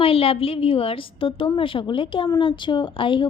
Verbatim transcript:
My lovely viewers, তো তোমরা সকলে কেমন আছো? I hope